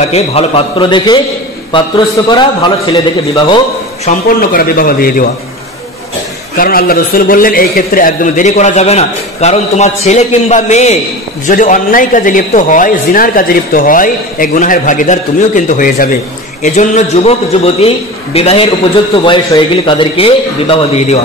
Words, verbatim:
তাকে ভালো পাত্র দেখে পাত্রস্থ করা, ভালো ছেলে দেখে বিবাহ সম্পন্ন করা, বিবাহ দিয়ে দেওয়া। কারণ আল্লাহ রাসূল বললেন এই ক্ষেত্রে একদম দেরি করা যাবে না। কারণ তোমার ছেলে কিংবা মেয়ে যদি অন্যায় কাজে লিপ্ত হয়, জিনার কাজে লিপ্ত হয়, এই গুনাহের ভাগীদার তুমিও কিন্তু হয়ে যাবে। এজন্য যুবক যুবতী বিবাহের উপযুক্ত বয়স হয়ে গেলে তাদেরকে বিবাহ দিয়ে দেওয়া।